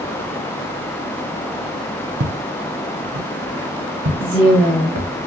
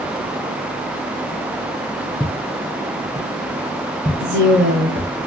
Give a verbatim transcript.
Zero.